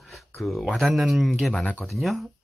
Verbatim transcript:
그 와닿는 게 많았거든요.